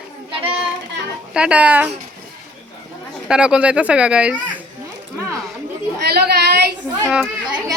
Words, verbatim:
Tata. তারা কোন যাইতেছে গাইস? Hello guys.